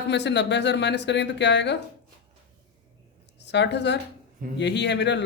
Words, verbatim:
में से नब्बे हज़ार माइनस करेंगे तो क्या आएगा? साठ हज़ार। यही है मेरा